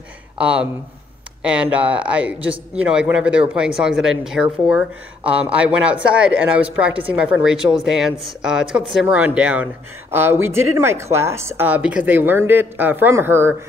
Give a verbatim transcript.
Um, and uh, I just, you know, like whenever they were playing songs that I didn't care for, um, I went outside and I was practicing my friend Rachel's dance. Uh, it's called Simmer On Down. Uh, we did it in my class uh, because they learned it uh, from her